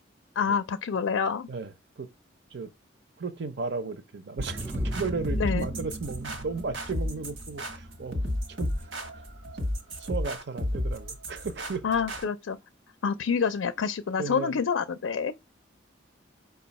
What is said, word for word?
아, 바퀴벌레요? 네. 그 저 프로틴 바라고 이렇게 나가지고 바퀴벌레로 이렇게 네. 만들어서 먹는 너무 맛있게 먹는 거 보고 어 좀 소화가 잘 안 되더라고요. 그 아, 그렇죠. 아, 비위가 좀 약하시구나. 저는 네. 괜찮았는데.